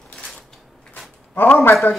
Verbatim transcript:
Oh, mata